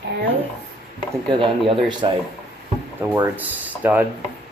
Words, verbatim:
Elf. Think of it on the other side. The word stud.